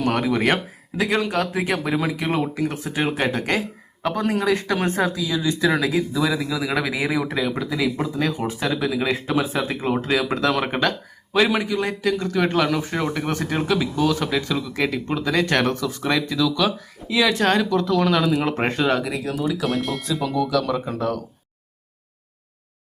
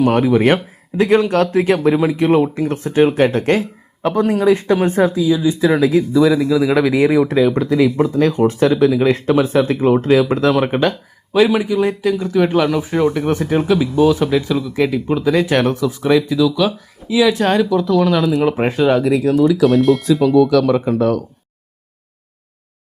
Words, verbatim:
മാറി പറയാം. ഇതൊക്കെയാണ് കാത്തിരിക്കാം ഒരു മണിക്കൂറുള്ള വോട്ടിംഗ് റിസൾട്ടുകൾക്കായിട്ടൊക്കെ. അപ്പോൾ നിങ്ങളുടെ ഇഷ്ട മത്സരാർത്ഥി ഈ ഒരു ലിസ്റ്റിലുണ്ടെങ്കിൽ ഇതുവരെ നിങ്ങൾ നിങ്ങളുടെ വിലയേറിയ വോട്ട് രേഖപ്പെടുത്തില്ല. ഇപ്പോൾ തന്നെ ഹോട്ട്സ്റ്റാർ ഇപ്പോൾ നിങ്ങളുടെ ഇഷ്ട മത്സരാർത്ഥികൾ വോട്ട് രേഖപ്പെടുത്താൻ മറക്കണ്ട. ഒരു മണിക്കൂറിൽ ഏറ്റവും കൃത്യമായിട്ടുള്ള അൺഒഫീഷ്യൽ വോട്ടിംഗ് റിസൾട്ടുകൾക്ക് ബിഗ് ബോസ് അപ്ഡേറ്റ്സുകൾക്കൊക്കെ ആയിട്ട് ഇപ്പോൾ തന്നെ ചാനൽ സബ്സ്ക്രൈബ് ചെയ്ത് നോക്കുക. ഈ ആഴ്ച ആര് പുറത്തു പോകണമെന്നാണ് നിങ്ങൾ പ്രേക്ഷകർ ആഗ്രഹിക്കുന്നത് കൂടി കമൻറ്റ് ബോക്സിൽ പങ്കുവെക്കാൻ മറക്കണ്ട.